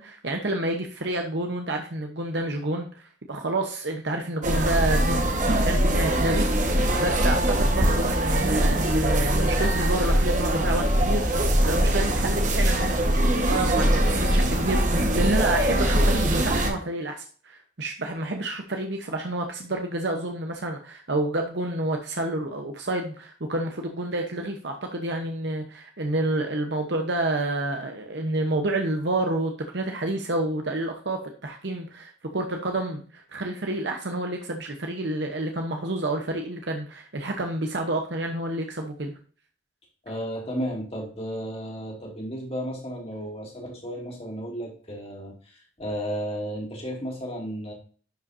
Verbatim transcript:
يعني أنت لمّا ييجي في فريقك جون وأنت عارف إن الجون ده مش جون، يبقى خلاص أنت عارف إن الجون ده بنسبة تسعين في المية أجنبي، بس أعتقد برضه إن إن مشكلة الفار الأخير واخدة وقت كبير، لو المشكلة دي اتحلت هنا بشكل كبير، لإن أنا أحب أشوف فريقي بيكسب عشان هو الفريق الأحسن، مش باح ما أحبش أشوف فريقي بيكسب عشان هو كسب ضربة جزاء ظلم مثلًا أو جاب جون هو تسلل أو offside وكان المفروض الجون ده يتلغي، فأعتقد يعني إن إن ال الموضوع ده إن موضوع الفار والتقنيات الحديثة وتقليل الأخطاء في التحكيم في كرة القدم تخلّي الفريق الأحسن هو اللي يكسب، مش الفريق ال اللي كان محظوظ أو الفريق اللي كان الحكم بيساعده أكتر يعني هو اللي يكسب وكده. آه، تمام. طب آه، طب بالنسبة مثلا لو أسألك سؤال مثلا أقول لك آه، آه، أنت شايف مثلا